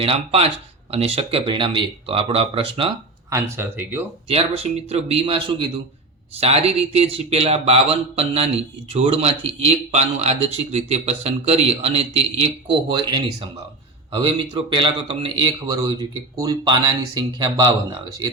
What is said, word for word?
પરિણામ પાંચ અને શક્ય પરિણામ એક. તો આપણો આ પ્રશ્ન આન્સર થઈ ગયો. ત્યાર પછી મિત્રો બીમાં શું કીધું? સારી રીતે છીપેલા બાવન પન્નાની જોડમાંથી એક પાનું આદર્શિક રીતે પસંદ કરીએ અને તે એકો હોય એની સંભાવના. હવે મિત્રો પહેલાં તો તમને એ ખબર હોવી જોઈએ કે કુલ પાનાની સંખ્યા બાવન આવે છે.